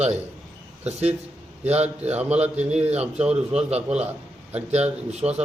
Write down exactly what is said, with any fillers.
आहे. तसेच या आम्हाला त्यांनी आमच्यावर विश्वास दाखवला आणि त्या विश्वासा